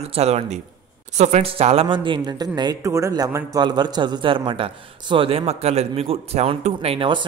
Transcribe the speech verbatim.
చదవండి. So friends చాలామంది ఏంటంటే నైట్ కూడా లెవెన్ ట్వెల్వ్ వరకు చదువుతారన్నమాట. సో అదేం అక్కర్లేదు, మీకు సెవెన్ టు నైన్ అవర్స్